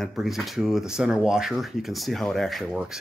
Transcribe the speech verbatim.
That brings you to the center washer. You can see how it actually works.